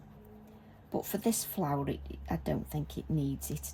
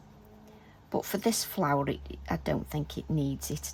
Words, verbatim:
But for this flower, it, I don't think it needs it